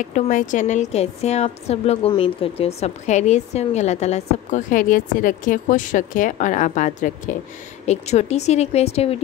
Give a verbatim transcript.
Back to my channel. कैसे हैं आप सब लोग? उम्मीद करती हूँ सब खैरियत से होंगे। अल्लाह ताला सबको खैरियत से रखे, खुश रखे और आबाद रखे। एक छोटी सी रिक्वेस्ट है वीडियो